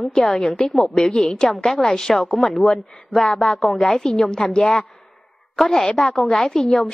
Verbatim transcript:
chờ những tiết mục biểu diễn trong các live show của Mạnh Quỳnh và ba con gái Phi Nhung tham gia. Có thể ba con gái Phi Nhung